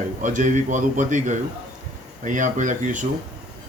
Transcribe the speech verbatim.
અજૈવિક વાળું પતી ગયું. અહીંયા આપણે લખીશું